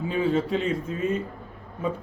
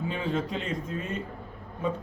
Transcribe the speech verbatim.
ನಿಮ್ಮ ಜೊತೆಲಿ ಇರ್ತೀವಿ ಮತ್ತು